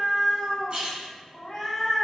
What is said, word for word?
(no speech)